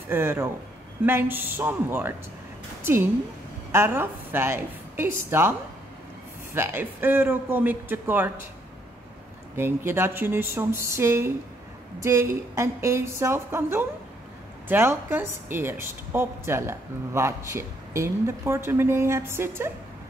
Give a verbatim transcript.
euro. Mijn som wordt tien eraf vijf is dan vijf euro kom ik tekort. Denk je dat je nu soms C, D en E zelf kan doen? Telkens eerst optellen wat je in de portemonnee hebt zitten